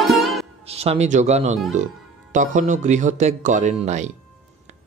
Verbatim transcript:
স্বামী যোগানন্দ তখনও গৃহত্যাগ করেন নাই।